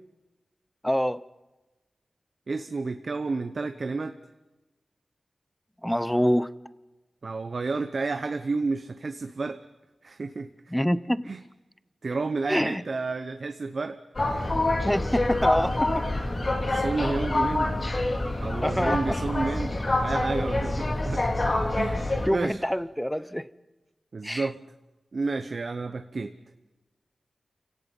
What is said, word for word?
اه اسمه بيتكون من ثلاث كلمات. مظبوط. لو غيرت اي حاجه فيهم مش هتحس بفرق. تيران من اي حته مش هتحس بفرق. سون هيونج من سون سون من اي حاجه. شوف انت حابب تقرا ازاي بالظبط. ماشي انا بكيت.